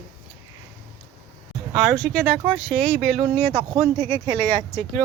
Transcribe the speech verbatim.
আরুষিকে দেখো সেই বেলুন নিয়ে তখন থেকে খেলে যাচ্ছে।